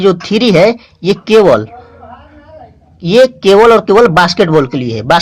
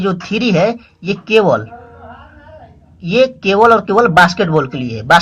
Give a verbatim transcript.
जो थ्री है ये केवल ये केवल और केवल बास्केटबॉल के लिए है।